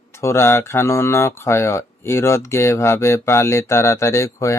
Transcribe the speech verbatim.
থোড়া খানুন খয়, ইরত গে ভাবে পারলে তাড়াতাড়ি খোয়